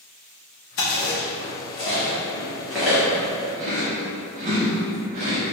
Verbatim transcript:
(no speech)